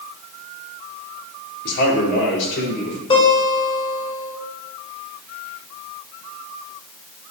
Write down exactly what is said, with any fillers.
His haggard eyes turned to the